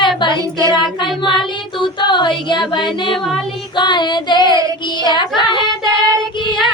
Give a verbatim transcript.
बहन के राखल माली तू तो हो गया बहने वाली, काहे देर किया काहे देर किया।